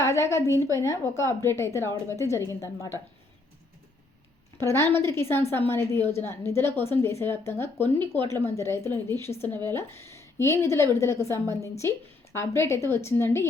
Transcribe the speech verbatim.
తాజాగా దీనిపైన ఒక అప్డేట్ అయితే రావడం అయితే జరిగిందనమాట. ప్రధానమంత్రి కిసాన్ సమ్మాన్ నిధి యోజన నిధుల కోసం దేశవ్యాప్తంగా కొన్ని కోట్ల మంది రైతులు నిరీక్షిస్తున్న వేళ ఈ నిధుల విడుదలకు సంబంధించి అప్డేట్ అయితే వచ్చిందండి.